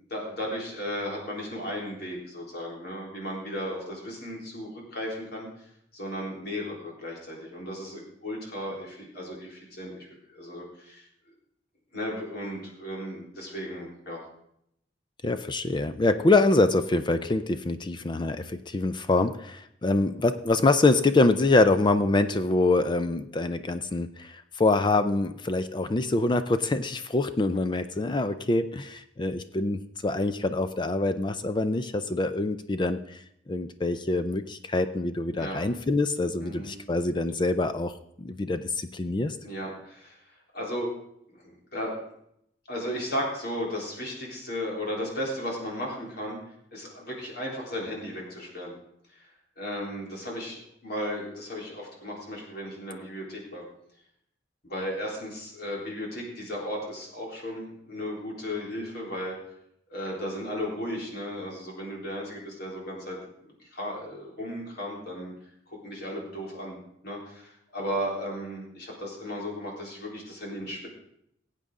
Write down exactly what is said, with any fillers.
Da dadurch, äh, hat man nicht nur einen Weg sozusagen, ne, wie man wieder auf das Wissen zurückgreifen kann, sondern mehrere gleichzeitig. Und das ist ultra effi also effizient. Ich also, ne, w und, ähm, deswegen, ja. Ja, verstehe. Ja, cooler Ansatz auf jeden Fall. Klingt definitiv nach einer effektiven Form. Ähm, was was machst du denn? Es gibt ja mit Sicherheit auch mal Momente, wo, ähm, deine ganzen Vorhaben vielleicht auch nicht so hundertprozentig fruchten und man merkt so: „Ah, okay, äh, ich bin zwar eigentlich gerade auf der Arbeit, mach's aber nicht.“ Hast du da irgendwie dann irgendwelche Möglichkeiten, wie du wieder Ja. reinfindest, also, wie du dich Mhm. quasi dann selber auch wieder disziplinierst? Ja. Also, da also, ich sag so, das Wichtigste oder das Beste, was man machen kann, ist wirklich einfach sein Handy wegzusperren. Ähm, das habe ich mal das habe ich oft gemacht, zum Beispiel, wenn ich in der Bibliothek war. Weil erstens, äh, Bibliothek, dieser Ort ist auch schon 'ne gute Hilfe, weil, äh, da sind alle ruhig, ne? Also, so wenn du der Einzige bist, der so ganze Zeit kra äh, rumkramt, dann gucken dich alle doof an, ne? Aber, ähm, ich habe das immer so gemacht, dass ich wirklich das Handy in